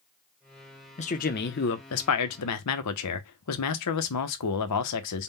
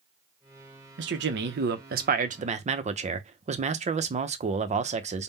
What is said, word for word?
Mister Jimmy, who aspired to the mathematical chair, was master of a small school of all sexes